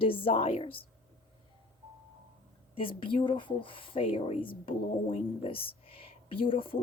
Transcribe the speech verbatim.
desires. These beautiful fairies blowing this beautiful